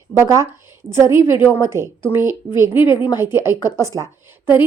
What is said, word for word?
बघा, जरी व्हिडिओमध्ये तुम्ही वेगळी वेगळी माहिती ऐकत असला तरी